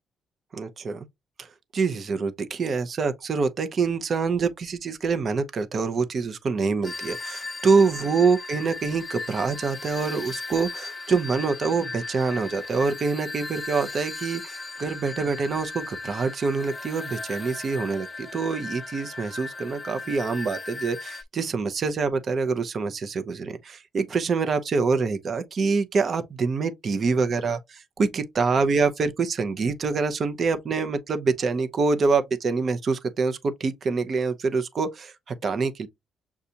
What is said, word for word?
अच्छा। जी, जी, ज़रूर। देखिए, ऐसा अक्सर होता है कि इंसान जब किसी चीज़ के लिए मेहनत करता है और वो चीज़ उसको नहीं मिलती है, तो वो कहीं न कहीं घबरा जाता है और उसको जो मन होता है वो बेचैन हो जाता है और कहीं न कहीं फिर क्या होता है कि घर बैठे-बैठे ना उसको घबराहट सी होने लगती है और बेचैनी-सी होने लगती है। तो ये चीज़ महसूस करना काफ़ी आम बात है। ज जिस समस्या से आप बता रहे हैं अगर उस समस्या से गुज़रे हैं। एक प्रश्न मेरा आपसे और रहेगा कि क्या आप दिन में टीवी वग़ैरह, कोई किताब या फिर कोई संगीत वग़ैरह सुनते हैं अपने मतलब बेचैनी को जब आप बेचैनी महसूस करते हैं उसको ठीक करने के लिए या फिर उसको हटाने के लिए?